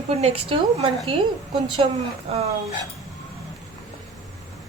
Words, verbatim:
ఇప్పుడు నెక్స్ట్ మనకి కొంచెం